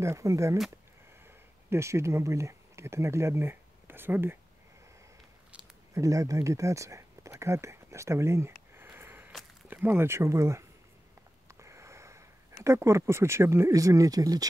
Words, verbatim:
Да, фундамент. Здесь, видимо, были какие-то наглядные пособия, наглядная агитация, плакаты, наставления. Это мало чего было. Это корпус учебный, извините, лечебный.